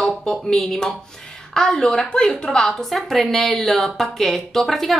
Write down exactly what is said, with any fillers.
toppo minimo. Allora, poi ho trovato sempre nel pacchetto praticamente